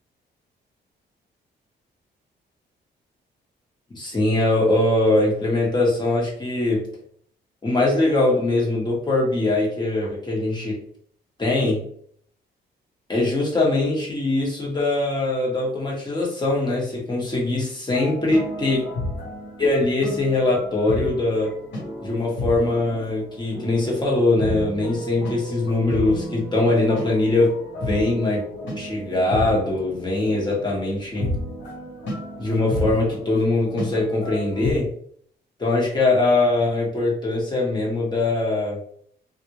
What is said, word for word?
Sim, a, a implementação, acho que o mais legal mesmo do Power B I que, que a gente tem é justamente isso da, da automatização, né? Você conseguir sempre ter ali esse relatório da, de uma forma que, que nem você falou, né? Nem sempre esses números que estão ali na planilha vêm mastigado, vêm exatamente de uma forma que todo mundo consegue compreender. Então, acho que a, a importância mesmo da,